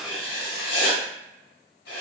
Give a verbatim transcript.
(no speech)